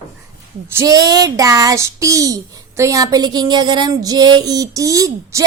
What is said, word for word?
J dash T, तो यहाँ पे लिखेंगे अगर हम जे ई टी